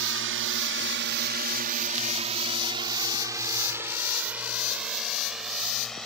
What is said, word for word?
(no speech)